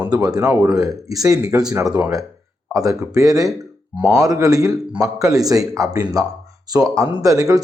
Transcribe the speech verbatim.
வந்து பார்த்திங்கன்னா ஒரு இசை நிகழ்ச்சி நடத்துவாங்க. அதற்கு பேரே மார்கழியில் மக்கள் இசை அப்படின்னு தான். ஸோ அந்த நிகழ்ச்சி